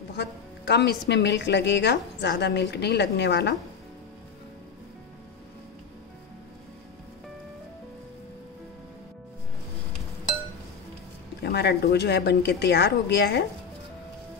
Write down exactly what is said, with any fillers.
बहुत कम इसमें मिल्क लगेगा, ज़्यादा मिल्क नहीं लगने वाला। हमारा डो जो है बनके तैयार हो गया है।